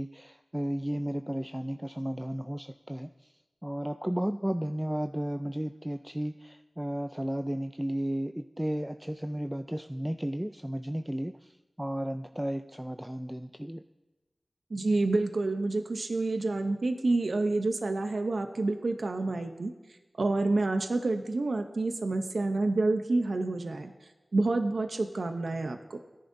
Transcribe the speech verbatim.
अ, ये मेरे परेशानी का समाधान हो सकता है। और आपका बहुत-बहुत धन्यवाद अ, मुझे इतनी अच्छी अ, सलाह देने के लिए, इतने अच्छे से मेरी बातें सुनने के लिए, समझने के लिए और अंततः एक समाधान देने के लिए। जी, बिल्कुल, मुझे खुशी हुई ये जान के कि अ, ये जो सलाह है वो आपके बिल्कुल काम आएगी और मैं आशा करती हूँ आपकी ये समस्या ना जल्द ही हल हो जाए। बहुत-बहुत शुभकामनाएँ आपको।